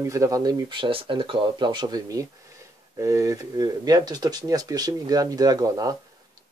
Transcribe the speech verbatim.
wydawanymi przez Encore planszowymi. Miałem też do czynienia z pierwszymi grami Dragona.